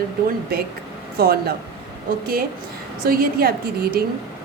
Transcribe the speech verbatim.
Don't bag for love. Okay, सो ये थी आपकी रीडिंग।